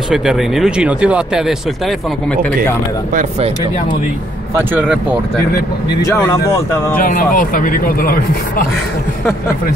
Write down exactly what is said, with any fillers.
i suoi terreni. Luigino, ti do a te adesso il telefono come okay, telecamera. Perfetto. Vediamo di... Faccio il reporter. Di rep di già una volta avevamo Già una fatto. volta mi ricordo l'avevi fatto.